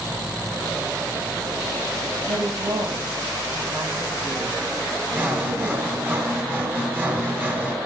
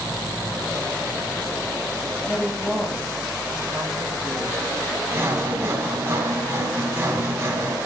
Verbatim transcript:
What is wrong?